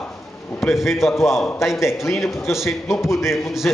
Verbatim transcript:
O prefeito atual está em declínio porque você no poder com